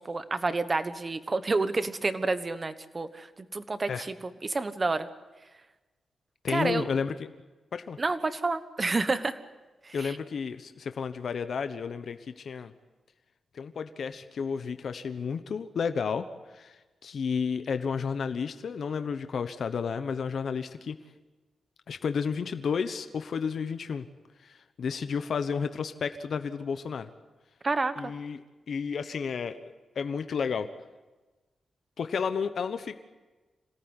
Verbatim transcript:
por a variedade de conteúdo que a gente tem no Brasil, né? Tipo, de tudo quanto é É. tipo. Isso é muito da hora. Tem Cara, um. Eu eu... lembro que. Pode falar. Não, pode falar. Eu lembro que, você falando de variedade, eu lembrei que tinha. Tem um podcast que eu ouvi que eu achei muito legal, que é de uma jornalista, não lembro de qual estado ela é, mas é uma jornalista que, acho que foi em dois mil e vinte e dois ou foi dois mil e vinte e um, decidiu fazer um retrospecto da vida do Bolsonaro. Caraca. E, e assim, é, é muito legal. Porque ela não, ela não fica.